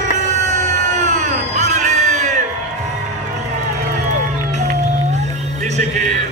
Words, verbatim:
Dice que